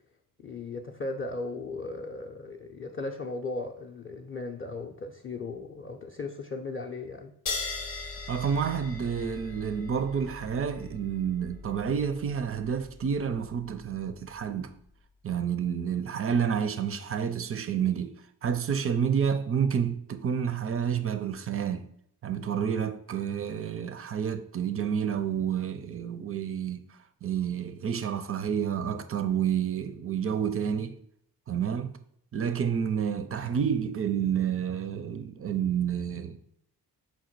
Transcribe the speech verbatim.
يتفادى أو يتلاشى موضوع الإدمان ده أو تأثيره أو تأثير السوشيال ميديا عليه يعني؟ رقم واحد، برضو الحياة الطبيعية فيها أهداف كتيرة المفروض تتحقق. يعني الحياة اللي أنا عايشها مش حياة السوشيال ميديا. حياة السوشيال ميديا ممكن تكون حياة أشبه بالخيال، يعني بتوري لك حياة جميلة وعيشة رفاهية أكتر وجو تاني، تمام. لكن تحقيق ال